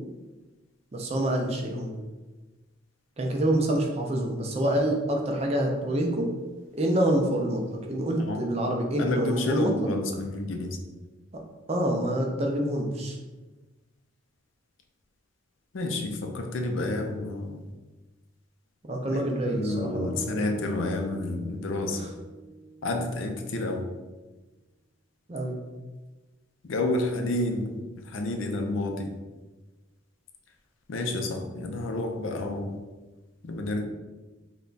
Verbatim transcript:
بس هو ما قالش ايه هم. كان كاتبهم بس انا مش حافظهم، بس هو قال اكتر حاجه هتواجهكم انه المفعول المطلق. ان قلت تمام. بالعربي انه انا كنت المفعول شايله المطلق مثلا في الانجليزي. اه ما ترجمهمش. ماشي، فكرتني بأيام اه كان راجل رايق الصراحه. السناتر وأيام الدراسة. عدت أيام كتير أوي. أوي. جو الحنين، الحنين إلى الماضي. ماشي يا صاحبي، أنا هروح بقى أهو. نبقى